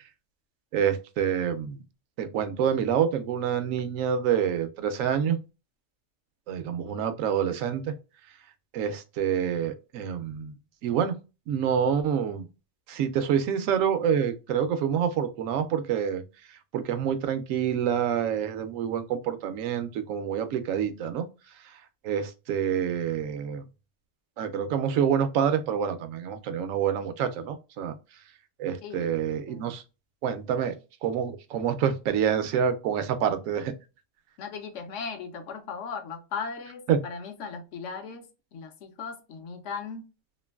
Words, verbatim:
Este, te cuento de mi lado, tengo una niña de trece años, digamos una preadolescente. Este, em, y bueno, no, si te soy sincero, eh, creo que fuimos afortunados porque, porque es muy tranquila, es de muy buen comportamiento y como muy aplicadita, ¿no? Este, ah, creo que hemos sido buenos padres, pero bueno, también hemos tenido una buena muchacha, ¿no? O sea, Sí, este, y nos, cuéntame, ¿cómo, cómo es tu experiencia con esa parte de... no te quites mérito, por favor. Los padres para mí son los pilares y los hijos imitan